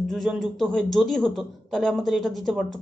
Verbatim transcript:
দুজন যুক্ত হয়ে যদি হতো তাহলে আমাদের এটা দিতে পারতো